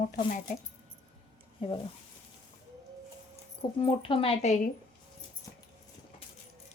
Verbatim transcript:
मोठं मॅट आहे हे बघा, खूप मोठं मॅट आहे हे.